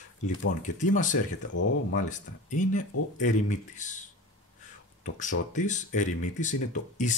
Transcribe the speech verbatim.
Λοιπόν, και τι μας έρχεται? Ω, μάλιστα, είναι ο ερημίτης. Τοξότης, ερημίτης είναι το ις